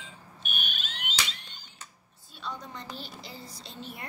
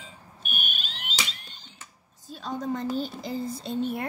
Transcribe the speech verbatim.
See, all the money is in here.